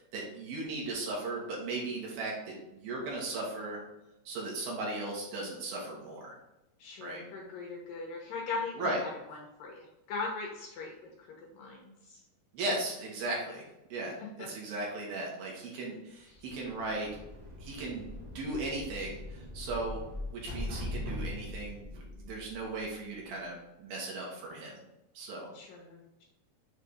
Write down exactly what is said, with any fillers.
that you need to suffer, but maybe the fact that you're going to suffer so that somebody else doesn't suffer more, Sure, right? for greater good, or I got even a Right. better one for you. God writes straight with crooked lines. Yes, exactly. Yeah, it's exactly that. Like he can he can write, he can do anything. So, which means he can do anything. There's no way for you to kind of mess it up for him. So, Sure.